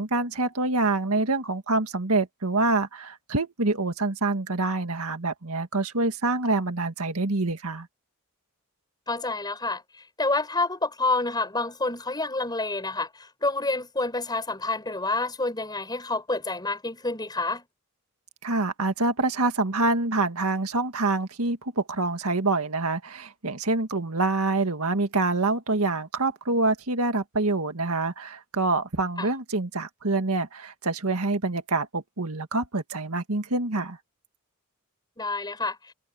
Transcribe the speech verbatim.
การแชร์ตัวอย่างในเรื่องของความสำเร็จหรือว่าคลิปวิดีโอสั้นๆก็ได้นะคะแบบเนี้ยก็ช่วยสร้างแรงบันดาลใจได้ดีเลยค่ะ เข้าใจแล้วค่ะแต่ว่าถ้าผู้ปกครองนะคะบางคนเขายังลังเลนะคะโรงเรียนควรประชาสัมพันธ์หรือว่าชวนยังไงให้เขาเปิดใจมากยิ่งขึ้นดีคะค่ะอาจจะประชาสัมพันธ์ผ่านทางช่องทางที่ผู้ปกครองใช้บ่อยนะคะอย่างเช่นกลุ่มไลน์หรือว่ามีการเล่าตัวอย่างครอบครัวที่ได้รับประโยชน์นะคะก็ฟังเรื่องค่ะจริงจากเพื่อนเนี่ยจะช่วยให้บรรยากาศอบอุ่นแล้วก็เปิดใจมากยิ่งขึ้นค่ะ ได้เลยค่ะ